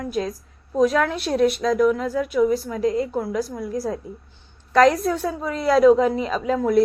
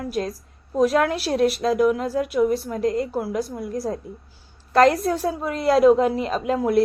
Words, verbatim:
म्हणजेच पूजा आणि शिरीषला दोन हजार चोवीस मध्ये एक गोंडस मुलगी झाली. काहीच दिवसांपूर्वी या दोघांनी आपल्या मुली